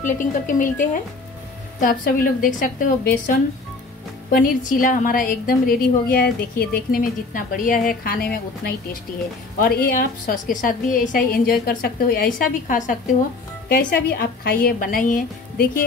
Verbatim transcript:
Plating करके मिलते हैं। तो आप सभी लोग देख सकते हो बेसन पनीर चीला हमारा एकदम रेडी हो गया है। देखिए देखने में जितना बढ़िया है खाने में उतना ही टेस्टी है। और ये आप सॉस के साथ भी ऐसा ही एंजॉय कर सकते हो, ऐसा भी खा सकते हो, कैसा भी आप खाइए बनाइए। देखिए